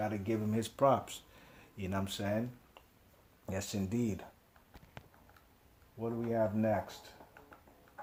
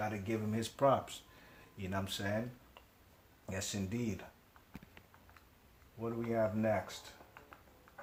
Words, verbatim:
Gotta give him his props. You know what I'm saying? Yes, indeed. What do we have next?